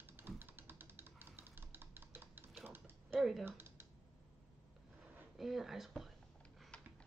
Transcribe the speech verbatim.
Oh, there we go. And ice water.